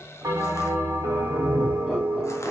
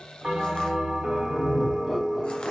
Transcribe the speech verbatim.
(no speech)